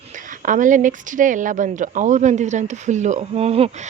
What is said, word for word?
ಆಮೇಲೆ next day ಎಲ್ಲ ಬಂದರು. ಅವ್ರು ಬಂದಿದ್ರಂತೂ ಫುಲ್ಲು ಹ್ಞೂ